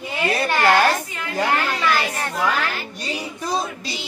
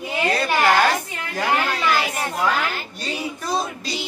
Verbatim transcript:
a plus n minus one into d.